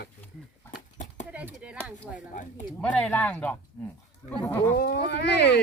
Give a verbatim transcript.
ก็ได้สิได้ล่างถ้วยแล้วไม่ได้ล่างดอกโอ้ย